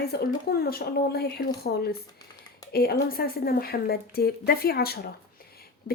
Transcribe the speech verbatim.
عايزه اقول لكم ما شاء الله والله حلو خالص. إيه اللهم صل على سيدنا محمد. ده فيه عشرة